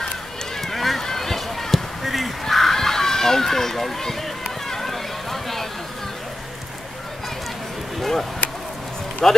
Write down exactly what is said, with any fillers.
Auto, auto. Boa.